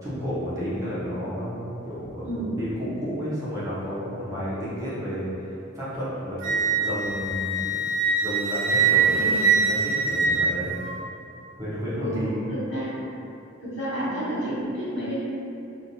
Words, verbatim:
trung cổ một tí, nghĩa là nó, kiểu, ờ, Ừm. bị cũ cũ ấy, xong rồi nó có một vài cái tình tiết về pháp thuật và, kiểu, rồng rồng rắn các kiểu ấy, Ừm. mình khá thích kiểu thể loại đấy, huyền huyễn một Ừ, tí. thực ra thực ra bản thân là chị cũng thích mấy cái